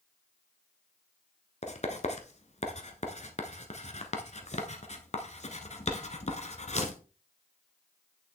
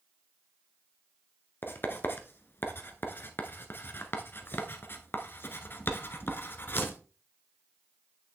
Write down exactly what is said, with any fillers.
(no speech)